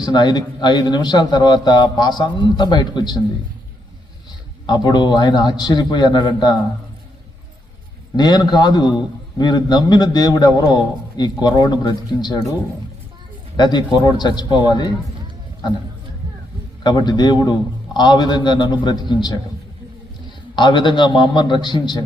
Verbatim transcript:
ఐదు ఐదు నిమిషాల తర్వాత పాస అంతా బయటకు వచ్చింది. అప్పుడు ఆయన ఆశ్చర్యపోయి అన్నాడంట, నేను కాదు, మీరు నమ్మిన దేవుడు ఎవరో ఈ కుర్రోడిని బ్రతికించాడు, లేకపోతే ఈ కుర్రోడు చచ్చిపోవాలి అన్నాడు. కాబట్టి దేవుడు ఆ విధంగా నన్ను బ్రతికించాడు, ఆ విధంగా మా అమ్మని రక్షించాడు.